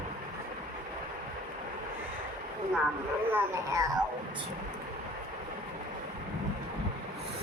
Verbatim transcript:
Mamma out.